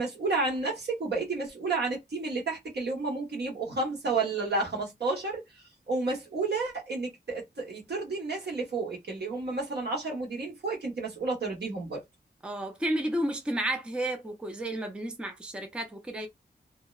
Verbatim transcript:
مسؤولة عن نفسك وبقيتي مسؤولة عن التيم اللي تحتك اللي هم ممكن يبقوا خمسة ولا خمستاشر، ومسؤولة انك ترضي الناس اللي فوقك اللي هم مثلا عشر مديرين فوقك، انت مسؤولة ترضيهم برضه. اه بتعملي بيهم اجتماعات هيك وزي ما بنسمع في الشركات وكده؟